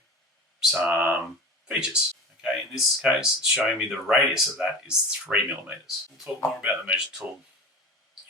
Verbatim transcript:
some features. Okay, in this case, it's showing me the radius of that is three millimeters. We'll talk more about the measure tool